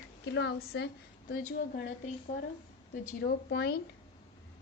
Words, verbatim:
કેટલો આવશે તો જુઓ ગણતરી કરો તો ઝીરો પોઈન્ટ